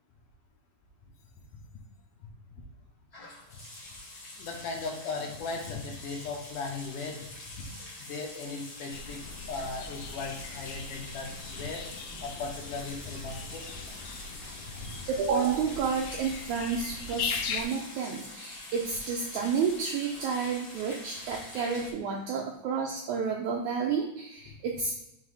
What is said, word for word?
That kind of uh, requires such a phase of planning where there any specific uh, requires highlighted that where a particularly remarkable. The Congo Guard in France was one of them. It's the stunning three-tiered bridge that carried water across a river valley. It's